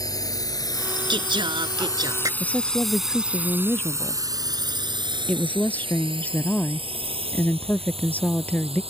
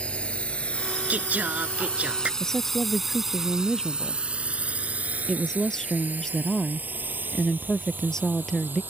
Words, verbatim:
Good job, good job. For such lovely creatures were miserable. It was less strange that I, an imperfect and solitary being,